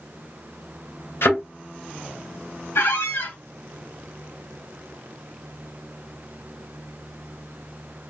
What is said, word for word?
(no speech)